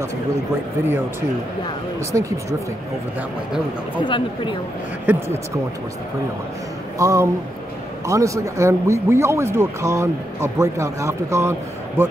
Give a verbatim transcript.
That's a really great video too. Yeah. This thing keeps drifting over that way. There we go. Because oh. I'm the prettier one. It, it's going towards the prettier one. Um, honestly, and we, we always do a con, a breakdown after con, but